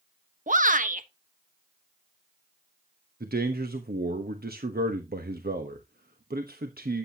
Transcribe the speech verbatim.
Why? The dangers of war were disregarded by his valor, but its fatigue